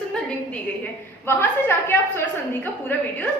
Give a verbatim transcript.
में लिंक दी गई है, वहां से जाके आप स्वर संधि का पूरा वीडियो